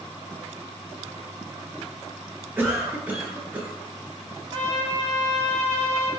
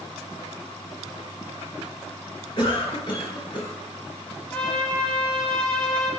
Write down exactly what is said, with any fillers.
(no speech)